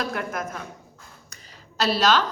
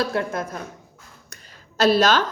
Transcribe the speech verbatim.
करता था। अल्लाह